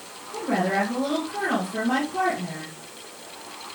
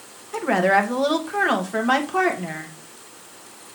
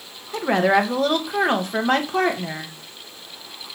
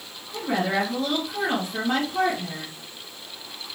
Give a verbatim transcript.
I'd rather have the little colonel for my partner.